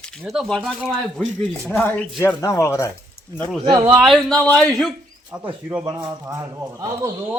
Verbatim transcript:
મેં તો બટાકા વાય ભૂલ કરી. ના એ ઝેર ના વાવરાય. નરું ઝેર વાયુ ના વાયુ શું? આ તો શીરો બનાવવા થાય. આ તો જો